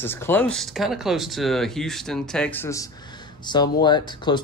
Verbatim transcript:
This is close, kind of close to Houston, Texas, somewhat close